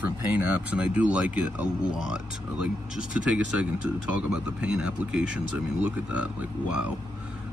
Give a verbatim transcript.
different paint apps, and I do like it a lot. Like, just to take a second to talk about the paint applications, I mean, look at that, like, wow.